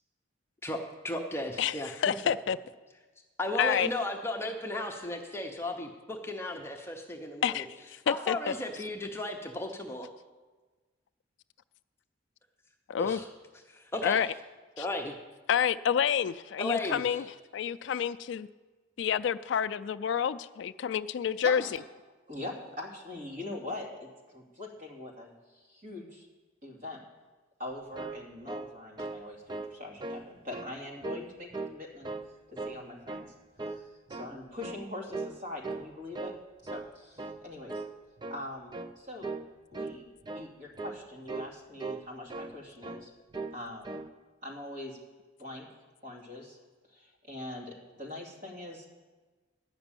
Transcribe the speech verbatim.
Drop, drop dead. Yeah. I will All let right. you know I've got an open house the next day, so I'll be booking out of there first thing in the morning. How far is it for you to drive to Baltimore? Oh, okay. All right. All right. All right, Elaine, are Elaine. you coming? Are you coming to the other part of the world? Are you coming to New Jersey? Yeah, actually, you know what? It's conflicting with a huge event over in Melbourne that I always do dressage at, but I am going to make a commitment to see all my friends. So I'm pushing horses aside. Can you believe it? So, anyways, um, so Lee, you, your question, you asked me how much my cushion is. Um, I'm always blank oranges, and the nice thing is,